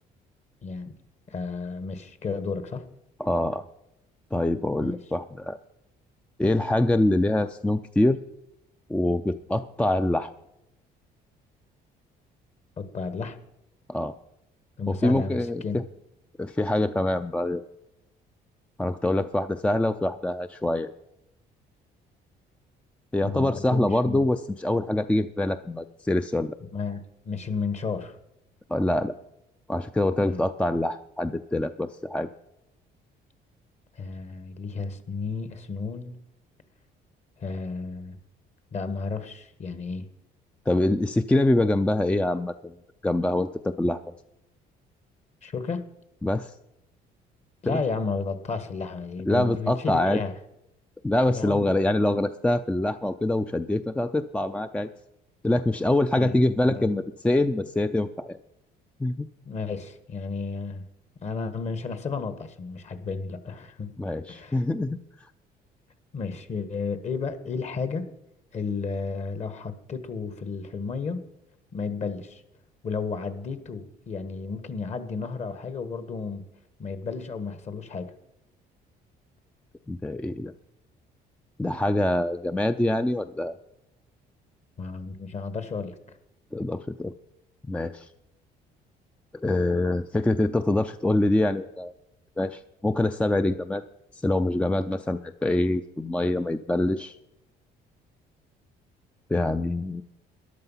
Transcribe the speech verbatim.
يعني. آه مش كده دورك صح؟ اه طيب اقول لك ماشي. واحده. ايه الحاجه اللي ليها سنون كتير وبتقطع اللحم؟ قطع اللحم. اه لما وفي سهلة يا عم ممكن السكينة. في, في حاجه كمان بقى. انا كنت اقول لك في واحده سهله وفي واحده شويه. هي يعتبر ما أكيد سهله مش برضه، بس مش اول حاجه تيجي في بالك لما تسال السؤال ده. ما مش المنشار. آه، لا لا. عشان كده قلت لك مم. بتقطع اللحم، حددت لك بس حاجه. آه ليها سني سنون. آه لا ما اعرفش يعني ايه. طب السكينه بيبقى جنبها ايه عامه؟ جنبها وانت بتاكل لحمه شوكة. بس لا كده. يا عم ما بتقطعش اللحمة دي، لا ب- بتقطع بتشيل عادي. ايديها. لا يا بس لو غر... عم يعني لو غرستها في اللحمه وكده وشديت مثلا هتطلع معاك عادي. قلت لك مش اول حاجه تيجي في بالك لما تتسال، بس هي تنفع يعني. ماشي يعني. آه، انا مش هنحسبها نقطة عشان مش عاجباني لا. ماشي. ماشي. آه، ايه بقى ايه الحاجة اللي لو حطيته في ال- في المية ما يتبلش، ولو عديته يعني ممكن يعدي نهر او حاجة وبرضه ما يتبلش او ما يحصلوش حاجة. ده ايه ده؟ ده حاجه جماد يعني ولا؟ ما- مش هقدرش اقول لك. تقدرش تقول؟ ماشي. أه فكره ان انت ما تقدرش تقول لي دي يعني أنت- ماشي، ممكن استبعد الجماد، بس لو مش جماد مثلا هيبقى ايه في الميه ما يتبلش يعني؟